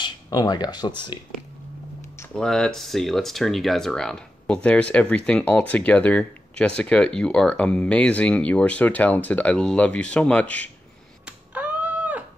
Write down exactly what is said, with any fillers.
Oh my gosh, let's see. Let's see, let's turn you guys around. Well, there's everything all together. Jessica, you are amazing. You are so talented. I love you so much. Ah!